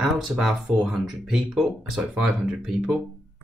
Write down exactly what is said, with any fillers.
out about four hundred people, sorry, five hundred people.